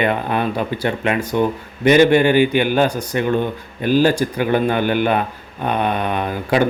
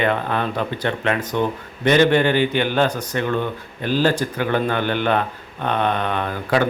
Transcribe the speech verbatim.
ಅಪಿಚರ್ plants, ಬೇರೆ ಬೇರೆ ರೀತಿ ಎಲ್ಲ ಸಸ್ಯಗಳು ಎಲ್ಲ ಚಿತ್ರಗಳನ್ನು ಅಲ್ಲೆಲ್ಲ ಕಡ್